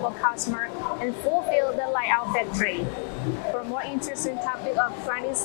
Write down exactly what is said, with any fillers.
for customers and fulfill the layout factory. For more interesting topic of Chinese